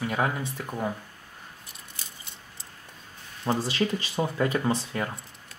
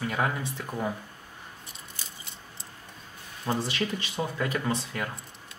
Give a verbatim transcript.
минеральным стеклом. Водозащита часов пять атмосфер.